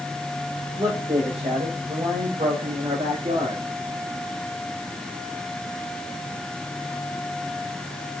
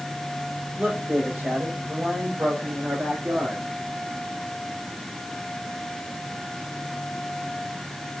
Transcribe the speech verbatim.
Look, David shouted, the line's broken in our backyard.